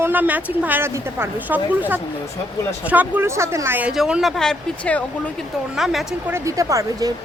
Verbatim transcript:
ওনা ম্যাচিং ভাইরা দিতে পারবে সবগুলোর সাথে, সবগুলোর সাথে নাই। এই যে ওনা ভাইয়ের পিছে ওগুলো কিন্তু ওনা ম্যাচিং করে দিতে পারবে, যে